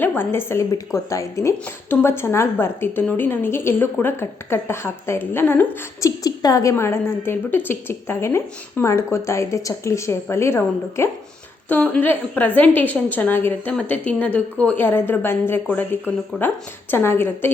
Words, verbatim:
ಒಂದೇ ಸಲ ಬಿಟ್ಕೋತಾ ಇದ್ದೀನಿ. ತುಂಬ ಚೆನ್ನಾಗಿ ಬರ್ತಿತ್ತು ನೋಡಿ. ನನಗೆ ಎಲ್ಲೂ ಕೂಡ ಕಟ್ ಕಟ್ ಹಾಕ್ತಾ ಇರಲಿಲ್ಲ. ನಾನು ಚಿಕ್ಕ ಚಿಕ್ಕದಾಗೆ ಮಾಡೋಣ ಅಂತ ಹೇಳ್ಬಿಟ್ಟು ಚಿಕ್ಕ ಚಿಕ್ಕದಾಗೇ ಮಾಡ್ಕೋತಾ ಇದ್ದೆ ಚಕ್ಲಿ ಶೇಪಲ್ಲಿ ರೌಂಡಕ್ಕೆ. ಸೊ ಅಂದರೆ ಪ್ರೆಸೆಂಟೇಷನ್ ಚೆನ್ನಾಗಿರುತ್ತೆ ಮತ್ತು ತಿನ್ನೋದಕ್ಕೂ ಯಾರಾದರೂ ಬಂದರೆ ಕೊಡೋದಕ್ಕೂ ಕೂಡ ಚೆನ್ನಾಗಿರುತ್ತೆ.